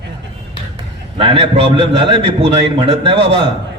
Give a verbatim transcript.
नाही नाही प्रॉब्लेम झालाय, मी पुन्हा येईन म्हणत नाही बाबा.